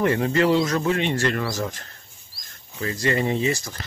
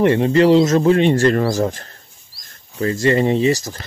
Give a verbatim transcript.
Ой, ну белые уже были неделю назад. По идее они есть тут.